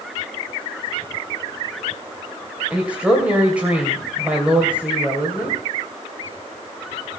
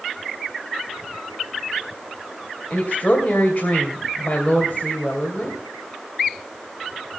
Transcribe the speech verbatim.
An Extraordinary Dream by Lord Free Wellerly.